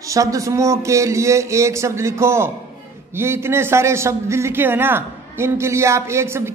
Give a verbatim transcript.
शब्द समूह के लिए एक शब्द लिखो। ये इतने सारे शब्द लिखे हैं ना, इनके लिए आप एक शब्द